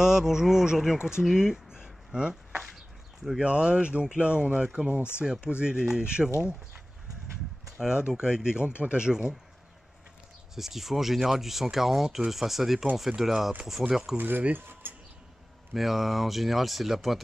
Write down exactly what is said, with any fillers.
Ah, bonjour, aujourd'hui on continue hein, le garage. Donc là on a commencé à poser les chevrons. Voilà, donc avec des grandes pointes à chevrons. C'est ce qu'il faut en général, du cent quarante. Enfin ça dépend en fait de la profondeur que vous avez. Mais euh, en général c'est de la pointe